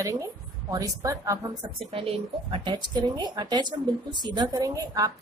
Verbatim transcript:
करेंगे और इस पर अब हम सबसे पहले इनको अटैच करेंगे। अटैच हम बिल्कुल सीधा करेंगे। आप